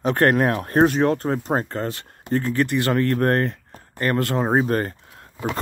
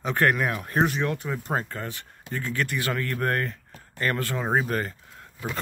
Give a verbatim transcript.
Okay, now, here's the ultimate prank, guys. You can get these on eBay, Amazon, or eBay.